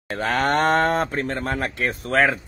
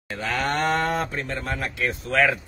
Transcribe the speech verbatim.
Da, prima hermana, qué suerte.